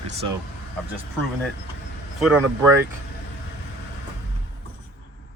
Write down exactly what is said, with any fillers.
So I've just proven it. Foot on the brake.